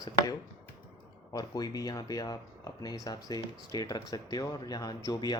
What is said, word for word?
सकते हो और कोई भी यहाँ पे आप अपने हिसाब से स्टेट रख सकते हो और यहाँ जो भी